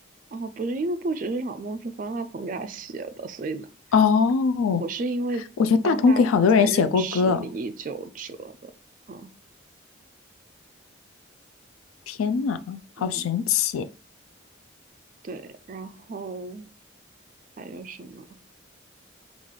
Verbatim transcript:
哦，不是因为不只是小梦是方大同给他写的，所以呢，我哦，是因为我觉得大同给好方大同多人写才认过歌。识李玖哲的。嗯天呐，好嗯，神奇！对，然后还有什么？